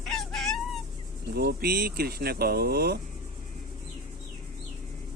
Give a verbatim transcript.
गोपी कृष्ण कहो।